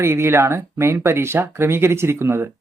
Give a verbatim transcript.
രീതിയിലാണ് മെയിൻ പരീക്ഷ ക്രമീകരിച്ചിരിക്കുന്നത്.